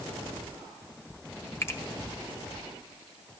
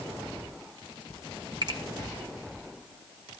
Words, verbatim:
(no speech)